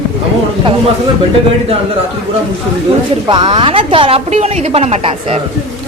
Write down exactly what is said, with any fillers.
மூணு மாசம் பெட்ட கட்டி தான் ராத்திரி பூரா முடிச்சிருக்கு சார். அப்படி ஒன்றும் இது பண்ண மாட்டான் சார்.